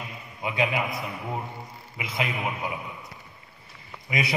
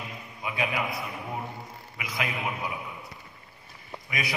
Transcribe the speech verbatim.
وجامعة سنغور بالخير والبركات.